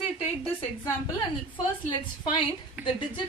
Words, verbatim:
Take this example and first let's find the digit